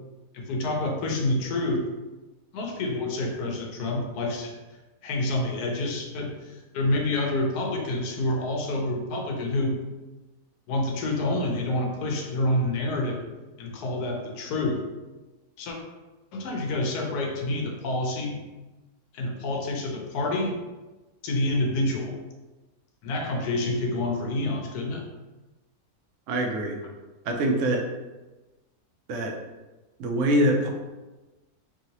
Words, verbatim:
if we talk about pushing the truth, most people would say President Trump likes hangs on the edges, but there may be other Republicans who are also Republican who want the truth only. They don't want to push their own narrative and call that the truth. So sometimes you got to separate, to me, the policy and the politics of the party to the individual. And that conversation could go on for eons, couldn't it? I agree. I think that that the way that